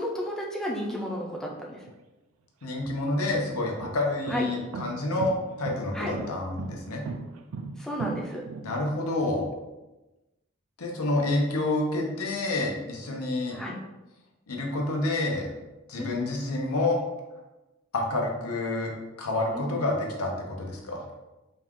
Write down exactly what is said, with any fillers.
その友達が人気者の子だったんです。人気者ですごい明るはい。い感じのタイプの子はい。だったんですね。そうなんです。なるほど。で、その影響を受けて、一緒にはい。いることで、自分自身も明るく変わることうん。ができたってことですか？